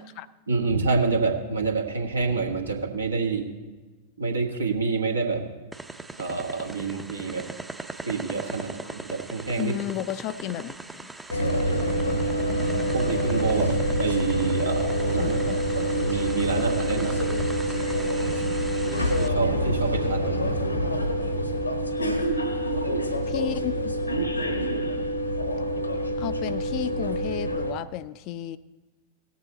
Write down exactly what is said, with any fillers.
ค่ะอืมๆใช่มันจะแบบมันจะแบบแห้งๆหน่อยมันจะแบบไม่ได้ไม่ได้ครีมมี่ไม่ได้แบบเอ่อมีมีแบบครีมเยอะขนาดนั้นจะแห้งอืๆนิดนึงมโบก็ชอบกินแบบนั้นปกติคุณโบแบบไปเอ่อมีมีร้านอาหารแนะนำที่ชอบที่ชอบไปทานบ่อยพี่เอาเป็นที่กรุงเทพหรือว่าเป็นที่